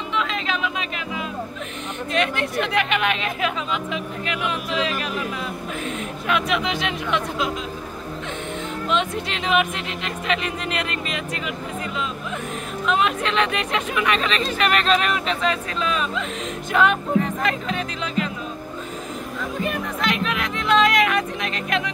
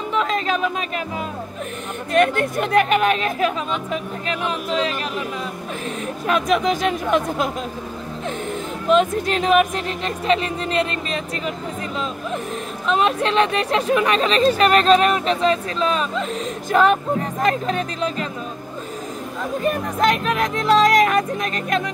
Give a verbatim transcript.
বন্ধ হয়ে গেল না কেন? এই দৃশ্য দেখার আগে আমার চোখটা কেন বন্ধ হয়ে গেল না? সজ্জাদ হোসেন সজল ও city university textile engineering BSc করতেছিল। আমার ছেলে দেশে সোনাগরিক হিসেবে গড়ে উঠে চাইছিল, সব পুরো ছাই করে দিল কেন? আমি কেন ছাই করে দিল? এই হাসিনাকে কেন